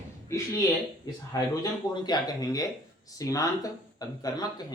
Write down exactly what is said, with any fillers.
इसलिए इस हाइड्रोजन को हम क्या कहेंगे? सीमांत अभिकर्मक कहेंगे।